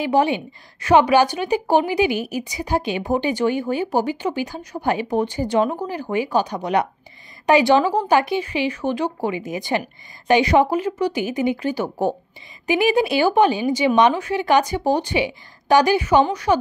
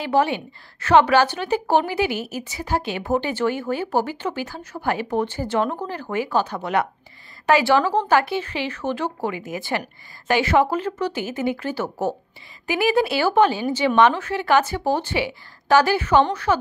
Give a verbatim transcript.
বলেন, সব রাজনৈতিক কর্মীদেরই ইচ্ছে থাকে ভোটে জয়ী হয়ে পবিত্র বিধানসভায় পৌঁছে জনগণের হয়ে কথা বলা। তাই জনগণ তাকে সেই সুযোগ করে দিয়েছেন, তাই সকলের প্রতি তিনি কৃতজ্ঞ। তিনি এদিন এও বলেন যে মানুষের কাছে পৌঁছে তাদের সমস্যা